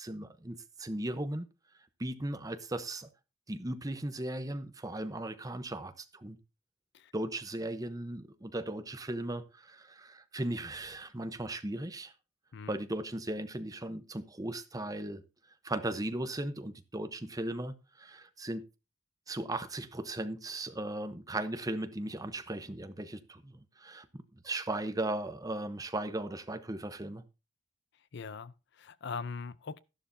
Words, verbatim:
Inszenierungen bieten, als das die üblichen Serien, vor allem amerikanischer Art, tun. Deutsche Serien oder deutsche Filme finde ich manchmal schwierig, weil Mhm. die deutschen Serien, finde ich, schon zum Großteil fantasielos sind und die deutschen Filme sind zu achtzig Prozent ähm, keine Filme, die mich ansprechen, irgendwelche t Schweiger ähm, Schweiger oder Schweighöfer-Filme. Ja, ähm, ok